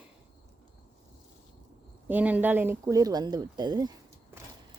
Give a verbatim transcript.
ஏனென்றால் இனி குளிர் வந்து விட்டது.